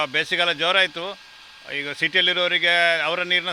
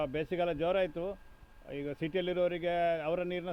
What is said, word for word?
ಬೇಸಿಗೆಲ್ಲ ಜೋರಾಯಿತು. ಈಗ ಸಿಟಿಯಲ್ಲಿರೋರಿಗೆ ಅವರ ನೀರನ್ನ